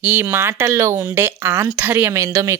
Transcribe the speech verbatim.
ఈ మాటల్లో ఉండే ఆంతర్యం ఏందో మీకు